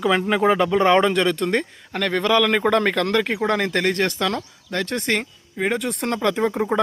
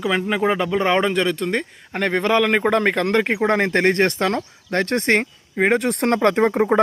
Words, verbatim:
వెంటనే కూడా డబ్బులు రావడం జరుగుతుంది అనే వివరాలన్నీ కూడా మీకు అందరికీ కూడా నేను తెలియజేస్తాను. దయచేసి వీడియో చూస్తున్న ప్రతి ఒక్కరు కూడా